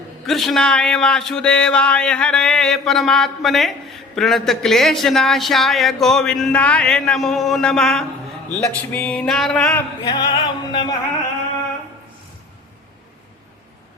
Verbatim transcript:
कृष्णाय वासुदेवाय हरे परमात्मने प्रणत क्लेशनाशाय गोविंदाय नमो नमः। लक्ष्मी नारायणाभ्यां नमः।